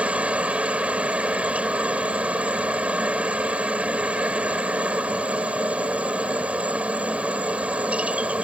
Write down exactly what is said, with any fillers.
(no speech)